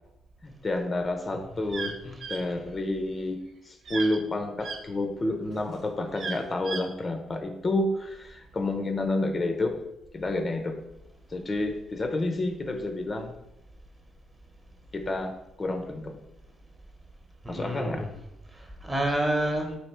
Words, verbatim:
Di antara satu dari sepuluh pangkat dua puluh enam atau bahkan nggak tahu lah berapa itu kemungkinan untuk kita hidup, kita akhirnya hidup. Jadi di satu sisi kita bisa bilang kita kurang beruntung. Masuk akal nggak? Uh,